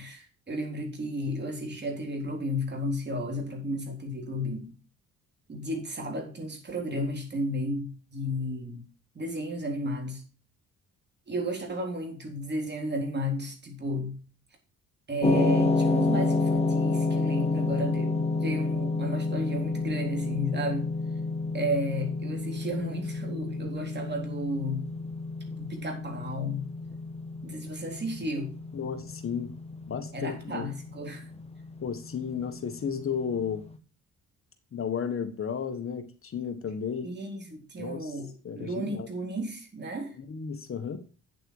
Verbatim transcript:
Eu lembro que eu assistia a T V Globinho, ficava ansiosa pra começar a T V Globinho. E dia de sábado tem uns programas também de desenhos animados. E eu gostava muito de desenhos animados, tipo, é, tinha uns mais infantis que eu lembro agora, deu- veio uma nostalgia muito grande, assim, sabe? É, eu assistia muito, eu gostava do, do Pica-Pau. Não sei se você assistiu, Nossa, sim, era bastante, né? clássico. Pô, sim, nossa, esses do da Warner Bros, né, que tinha também. Isso, tinha o Nossa, era Looney genial. Tunes, né? Isso, aham.